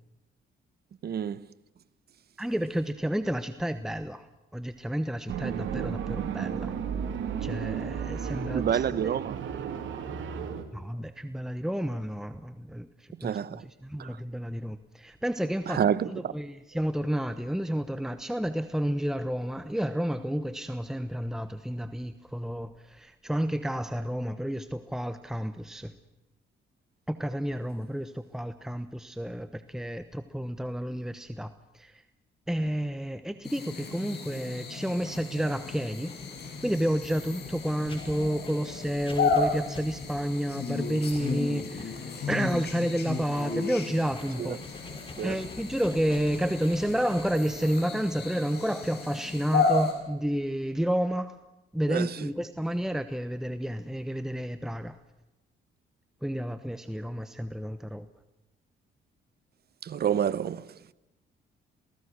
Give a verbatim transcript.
Mm. Anche perché oggettivamente la città è bella. Oggettivamente la città è davvero davvero bella. Cioè, sembra... Più bella di Roma? No, vabbè, più bella di Roma, no. Figurati, c'è nulla più bella di Roma. Pensa che infatti quando poi siamo tornati, quando siamo tornati, siamo andati a fare un giro a Roma. Io a Roma comunque ci sono sempre andato, fin da piccolo. C'ho anche casa a Roma, però io sto qua al campus. Ho casa mia a Roma, però io sto qua al campus eh, perché è troppo lontano dall'università. E, e ti dico che comunque ci siamo messi a girare a piedi, quindi abbiamo girato tutto quanto, Colosseo, poi Piazza di Spagna, Barberini, Altare della Patria, abbiamo girato un po'. E ti giuro che, capito, mi sembrava ancora di essere in vacanza, però ero ancora più affascinato di, di Roma, Eh vedendo in sì. questa maniera che vedere, Vien- eh, che vedere Praga. Quindi alla fine sì, Roma è sempre tanta roba. Roma è Roma.